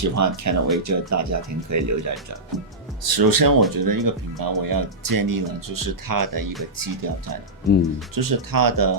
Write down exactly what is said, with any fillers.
喜欢 Canaway 这个大家庭可以留在这。首先我觉得一个品牌我要建立呢，就是它的一个基调在哪，嗯，就是它的